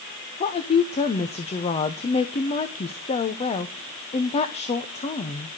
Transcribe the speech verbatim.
What have you done, Mister Gerard, to make him like you so well in that short time?